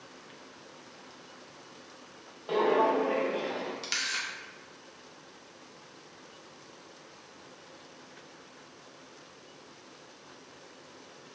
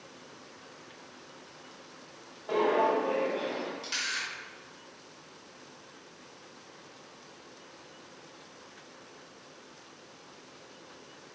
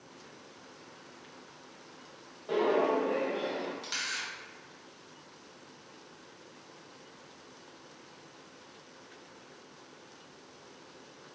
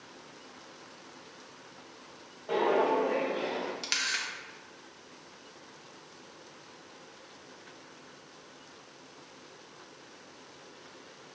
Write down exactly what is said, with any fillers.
(no speech)